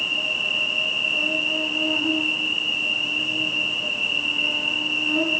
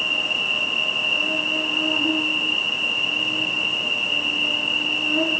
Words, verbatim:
(no speech)